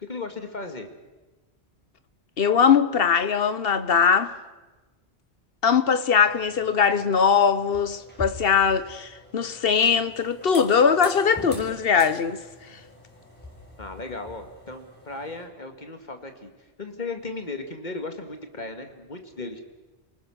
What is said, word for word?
O que ele gosta de fazer? Eu amo praia, amo nadar, amo passear, conhecer lugares novos, passear no centro, tudo. Eu gosto de fazer tudo nas viagens. Ah, legal, ó. Então, praia é o que não falta aqui. Eu não sei que tem mineiro, que mineiro gosta muito de praia, né? Muitos deles.